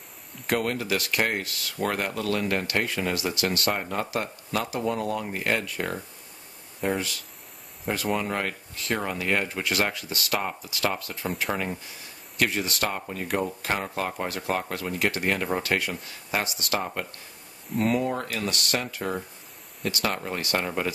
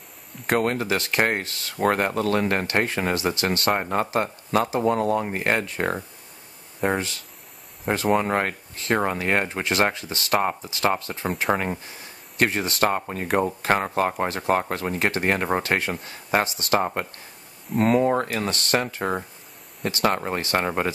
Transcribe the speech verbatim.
go into this case where that little indentation is that's inside, not the not the one along the edge here. There's there's one right here on the edge, which is actually the stop that stops it from turning, gives you the stop when you go counterclockwise or clockwise when you get to the end of rotation. That's the stop. But more in the center, it's not really center, but it's